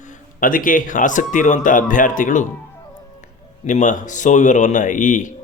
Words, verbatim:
ಅದಕ್ಕೆ ಆಸಕ್ತಿ ಇರುವಂಥ ಅಭ್ಯರ್ಥಿಗಳು ನಿಮ್ಮ ಸ್ವವಿವರವನ್ನು ಈ